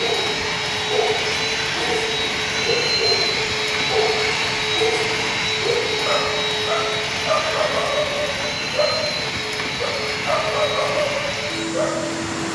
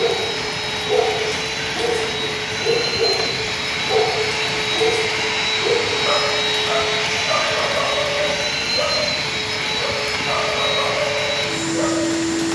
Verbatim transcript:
(no speech)